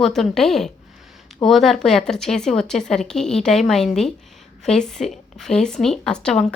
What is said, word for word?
పోతుంటే ఓదార్పు యాత్ర చేసి వచ్చేసరికి ఈ టైం అయింది. ఫేస్ ఫేస్ని అష్టవంక